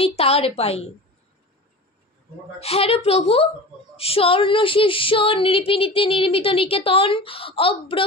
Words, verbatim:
তার পায়ে। হ্যাঁ প্রভু, স্বর্ণ শীর্ষ নৃপিনীতে নির্মিত নিকেতন অব্র